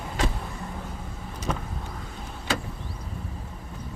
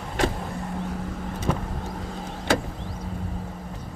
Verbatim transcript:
(no speech)